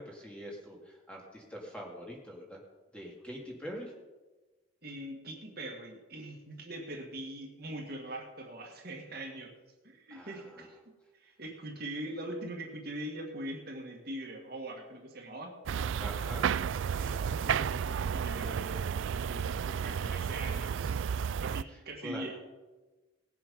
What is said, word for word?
pues sí es tu artista favorito, ¿verdad? ¿De Katy Perry? Eh, Katy Perry, eh, le perdí mucho el rastro hace años. Ah, Escuché, la última que escuché de ella fue esta con el tigre Robert, creo que se llamaba. ajá. Eh, pero eso fue como hace años, casi, casi Claro. diez.